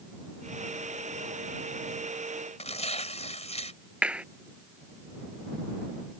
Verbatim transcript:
(no speech)